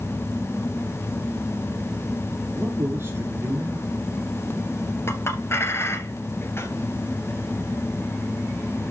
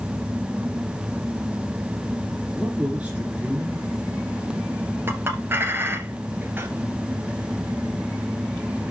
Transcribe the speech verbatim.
What will the strip do?